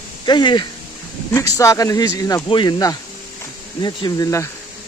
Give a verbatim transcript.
cái hi mixa kan hi ji na boin na ne thim din la